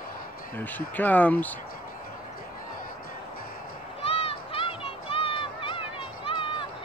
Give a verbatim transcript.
There she comes.